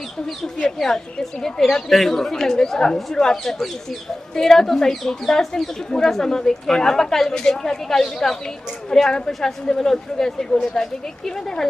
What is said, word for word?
ਇੱਕ ਵੀ ਤੁਸੀਂ ਇੱਥੇ ਆ ਚੁੱਕੇ ਸੀਗੇ, ਤੇਰਾਂ ਤਰੀਕ ਤੋਂ ਤੁਸੀਂ ਲੰਗਰ ਸ਼ੁਰੂਆਤ ਕਰਦੇ ਸੀ, ਤੇਰਾਂ ਤੋਂ ਤੇਈ ਤਰੀਕ ਦਸ ਦਿਨ ਤੁਸੀਂ ਪੂਰਾ ਸਮਾਂ ਵੇਖਿਆ। ਆਪਾਂ ਕੱਲ ਵੀ ਦੇਖਿਆ ਕਿ ਕੱਲ ਵੀ ਕਾਫੀ ਹਰਿਆਣਾ ਪ੍ਰਸ਼ਾਸਨ ਦੇ ਵੱਲੋਂ ਉੱਥੋਂ ਗਏ ਸੀ ਗੋਲੇ ਦਾਗੇ ਗਏ, ਕਿਵੇਂ ਦੇ